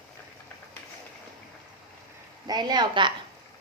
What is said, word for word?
ได้แล้วกะ